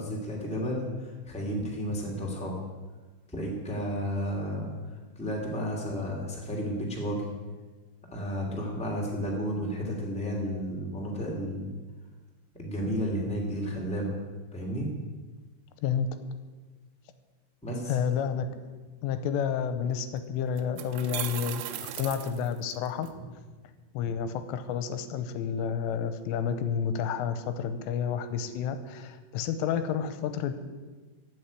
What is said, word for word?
قصدي طلعت جبل خيمت فيه مثلا انت واصحابك، تلاقيك آه، طلعت بقى س- سفاري بالبيتش باجي، آه، تروح بقى اللاجون والحتت اللي هي المناطق ال- الجميلة اللي هناك دي الخلابة، فاهمني؟ فهمت. بس آه لا أنا ك- أنا كده بنسبة كبيرة أوي يعني اقتنعت بدهب الصراحة. وهفكر خلاص أسأل في ال- في الأماكن المتاحة الفترة الجاية وأحجز فيها. بس أنت رأيك أروح الفترة